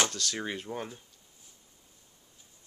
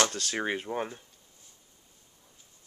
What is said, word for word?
On to Series one.